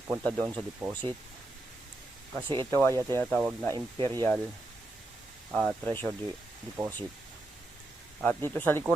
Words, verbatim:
punta doon sa deposit. Kasi ito ay tinatawag na Imperial uh, Treasury Deposit. At dito sa likuran